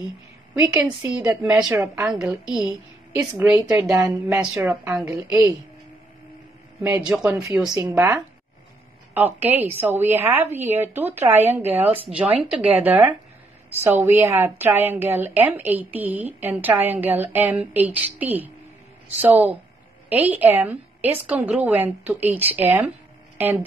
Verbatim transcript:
we can see that measure of angle E is greater than measure of angle A. Medyo confusing ba? Okay, so we have here two triangles joined together. So we have triangle M A T and triangle M H T. So A M is congruent to H M and